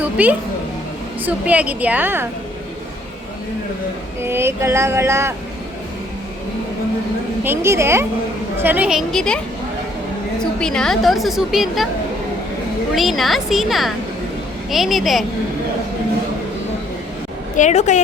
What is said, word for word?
ಸೂಪಿ ಸೂಪಿ ಆಗಿದೆಯಾ? ಏ ಗಳ ಗಳ ಹೆಂಗಿದೆ ಶನು? ಹೆಂಗಿದೆ ಸೂಪಿನಾ? ತೋರಿಸು ಸೂಪಿ ಅಂತ. ಹುಳಿನಾ ಸೀನಾ ಏನಿದೆ? ಎರಡು ಕೈ